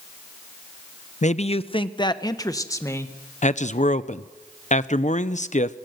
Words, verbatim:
Maybe you think that interests me. Hatches were open. After mooring the skiff,